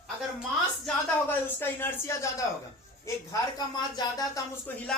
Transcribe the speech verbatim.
अगर मास ज्यादा होगा उसका इनर्शिया ज्यादा होगा। एक घर का मास ज्यादा तो हम उसको हिला